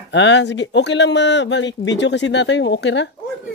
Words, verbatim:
Ah, sige. Okay lang ma-video kasi natin yung okay ra?